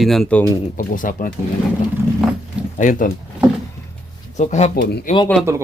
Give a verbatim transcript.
Yun tong pag-usapan natin ngayon. Ayun tol. So kahapon, iwan ko lang tol